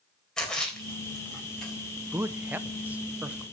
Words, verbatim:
Good heavens! First